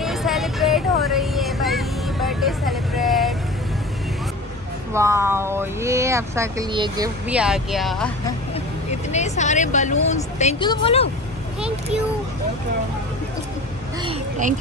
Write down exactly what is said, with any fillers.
Celebrate हो रही है भाई, बर्थडे सेलिब्रेट। वाओ, ये अफसा के लिए गिफ्ट भी आ गया। इतने सारे बलून्स, थैंक यू तो बोलो। Thank you. Thank you.